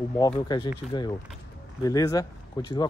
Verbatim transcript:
o móvel que a gente ganhou. Beleza? Continua